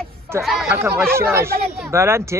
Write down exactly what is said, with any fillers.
حكم غشاش بلنتي